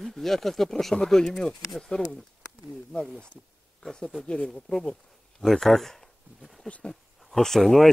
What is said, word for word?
Я как-то в прошлом году имел неосторожность и наглости красоту дерева попробовал. Да как? Вкусно. Вкусно. Ну,